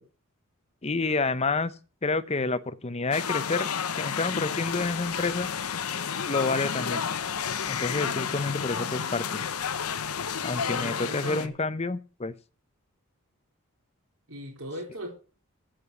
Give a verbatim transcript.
Y además creo que la oportunidad de crecer que nos están ofreciendo en esa empresa lo vale también. Entonces estoy contento por esas dos partes. Aunque me toque hacer un cambio, pues Y todo sí, esto